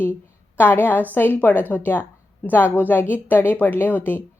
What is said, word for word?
काड्या सैल पडत होत्या. जागोजागी तडे पडले होते.